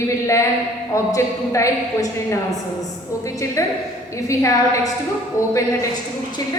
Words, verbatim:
We will learn object to type question and answers. Okay children, if you have textbook, open the textbook children.